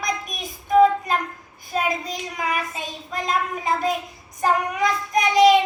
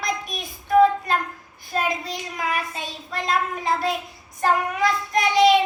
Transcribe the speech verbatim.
स्तोत्रम षड्विल मा सैफलम लभे संवत्सरे